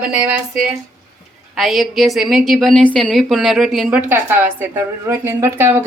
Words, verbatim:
બનાવ્યા છે. આ એક ગેસે મેગી બને છે અને વિપુલને રોટલીને બટકા ખાવા છે. તો રોટલીને બટકા